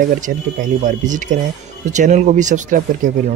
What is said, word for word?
अगर चैनल पे पहली बार विजिट करें तो चैनल को भी सब्सक्राइब करके फिर